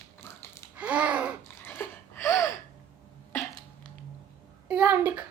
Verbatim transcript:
Yandık.